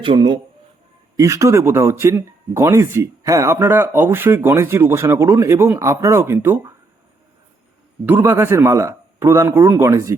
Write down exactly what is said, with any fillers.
জন্য ইষ্ট দেবতা হচ্ছেন গণেশজি। হ্যাঁ, আপনারা অবশ্যই গণেশজির উপাসনা করুন এবং আপনারাও কিন্তু দুর্বা গাছের মালা প্রদান করুন গণেশজি।